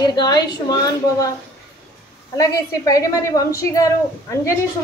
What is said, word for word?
దీర్ఘాయుష్మాన్ భవ. అలాగే శ్రీ పైడిమర్రి వంశీ గారు, అంజనీ